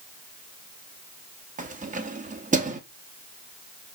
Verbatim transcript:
(no speech)